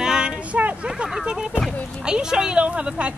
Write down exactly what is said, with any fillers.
Jacob, we're taking a picture. Are you sure you don't have a pack?